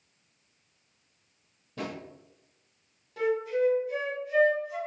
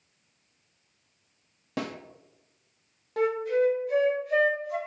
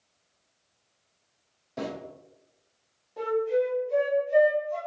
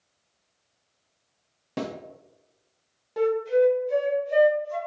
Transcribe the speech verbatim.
(no speech)